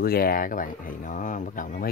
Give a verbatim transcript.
gà các bạn thì nó bắt đầu nó mới